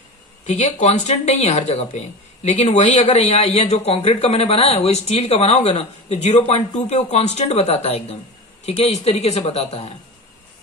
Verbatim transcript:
ठीक है, कांस्टेंट नहीं है हर जगह पे, लेकिन वही अगर यहाँ ये जो कंक्रीट का मैंने बनाया वो स्टील का बनाओगे ना तो जीरो पॉइंट टू पे वो कांस्टेंट बताता है एकदम, ठीक है, इस तरीके से बताता है।